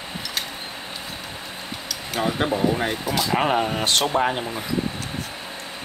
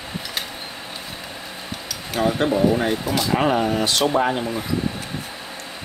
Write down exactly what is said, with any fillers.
Rồi cái bộ này có mã là số ba nha mọi người.